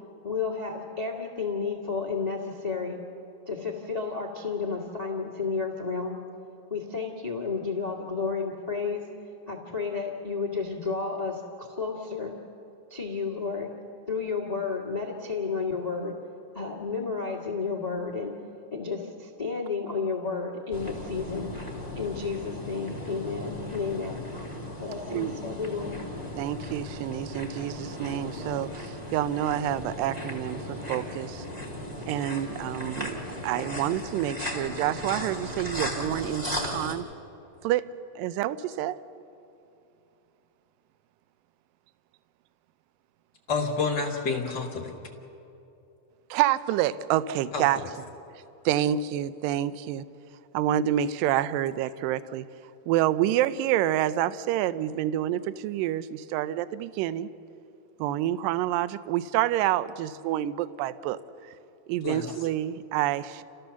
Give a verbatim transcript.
we'll have everything needful and necessary to fulfill our kingdom assignments in the earth realm. We thank you and we give you all the glory and praise. I pray that you would just draw us closer to you, Lord, through your word, meditating on your word, uh, memorizing your word, and, and just standing on your word in this season. In Jesus' name, amen and amen. Blessings to everyone. Thank you, Shanice, in Jesus' name. So y'all know I have an acronym for FOCUS. And um, I wanted to make sure, Joshua, I heard you say you were born into conflict. Is that what you said? I was born as being Catholic. Catholic. Okay, gotcha. Thank you, thank you. I wanted to make sure I heard that correctly. Well, we are here, as I've said, we've been doing it for two years. We started at the beginning, going in chronological. We started out just going book by book. Eventually, I